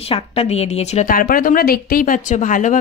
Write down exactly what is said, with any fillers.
শাকটা দিয়ে দিয়েছিল। তারপরে তোমরা দেখতেই পাচ্ছ ভালোভাবে